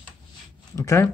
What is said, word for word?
Okay.